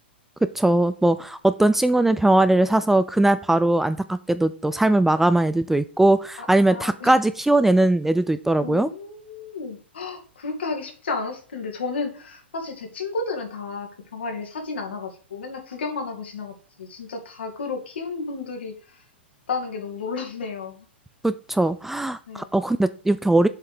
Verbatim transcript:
그쵸. 뭐, 어떤 친구는 병아리를 사서 그날 바로 안타깝게도 또 삶을 마감한 애들도 있고, 아니면 닭까지 키워내는 애들도 있더라고요. 오, 그렇게 하기 쉽지 않았을 텐데 저는 사실 제 친구들은 다 그 병아리를 사진 않아가지고 맨날 구경만 하고 지나갔지. 진짜 닭으로 키운 분들이 있다는 게 너무 놀랍네요. 그쵸. 가- 네. 어, 근데 이렇게 어리,